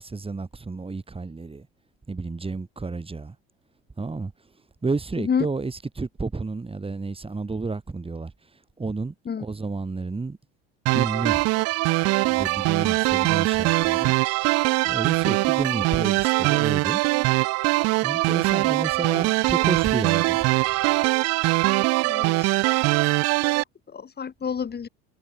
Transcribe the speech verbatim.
Sezen Aksu'nun o ilk halleri, ne bileyim Cem Karaca, tamam mı? Böyle sürekli Hı. o eski Türk popunun ya da neyse Anadolu rock mı diyorlar. Onun Hı. o zamanlarının farklı olabilir.